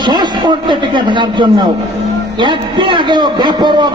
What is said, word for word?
শেষ পর্যায়ে টিকে থাকার জন্য একটি আগেও বেপরোয়া